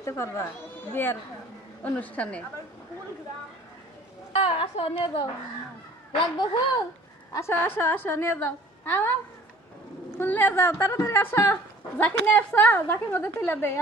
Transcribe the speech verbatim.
দেখতে পারবা বিয়ের অনুষ্ঠানে আসো নিয়ে যাও লাগবো ফুল আসো আসো আসো নিয়ে যাও আমার ফুল নিয়ে যাও তাড়াতাড়ি আসো যাকে নিয়ে আসছো যাকে মধ্যে তুলে দে।